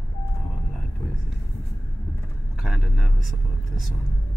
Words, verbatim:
I won't lie, boys. I'm kinda nervous about this one.